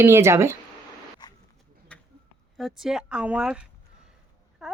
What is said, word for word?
নিয়ে যাবে হচ্ছে আমার